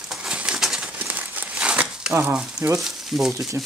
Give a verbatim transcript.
Ага, и вот болтики.